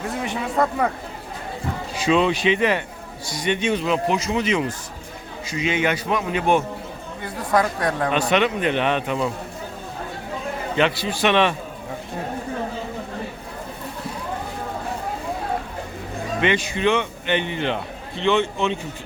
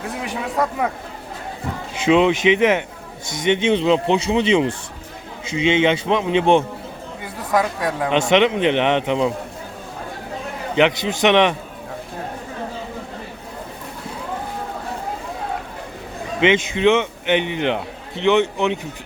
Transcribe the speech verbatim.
Bizim işimiz satmak. Şu şeyde siz ne diyorsunuz buna? Poşu mu diyorsunuz? Şu şey yaşmak mı ne bu? Bizde sarık derler buna. Ha sarık mı derler? Ha tamam. Yakışmış sana. Yakışır. beş kilo elli lira. Kilo on iki buçuk